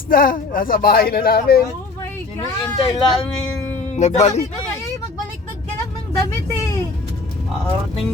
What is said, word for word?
Na, nasa bahay na namin. Oh my God. Sinihintay lang yung... Nagbalik. Magbaliktad ka lang ng damit eh. Arating